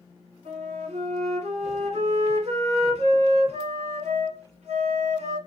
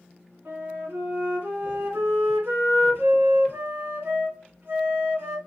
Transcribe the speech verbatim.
(no speech)